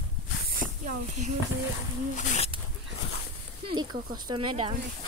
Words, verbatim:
Ja, už můžu, můžu. Ty kokos, to nedám.